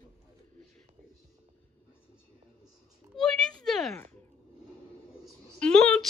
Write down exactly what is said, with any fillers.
What is that? Monster.